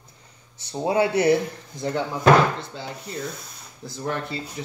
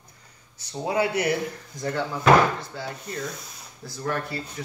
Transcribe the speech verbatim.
So what I did is I got my practice bag here. This is where I keep just